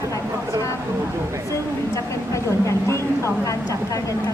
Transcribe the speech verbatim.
ซึ่งจะเป็นประโยชน์อย่างยิ่งต่อการจัดการเรียนการ